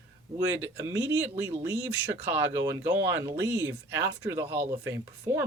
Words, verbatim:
would immediately leave Chicago and go on leave after the Hall of Fame performance.